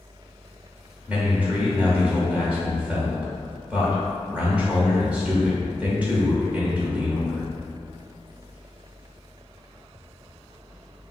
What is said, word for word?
Many a tree had these old axemen felled, but, round-shouldered and stooping, they too were beginning to lean over.